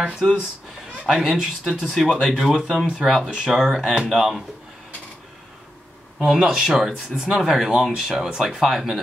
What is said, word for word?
actors. I'm interested to see what they do with them throughout the show, and um, well, I'm not sure. It's it's not a very long show. It's like five minutes.